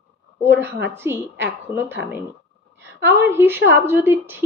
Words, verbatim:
ওর হাঁচি এখনো থামেনি। আমার হিসাব যদি ঠিক